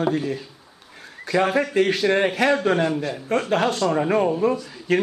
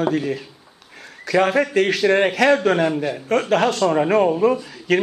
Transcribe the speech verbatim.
dili. Kıyafet değiştirerek her dönemde daha sonra ne oldu?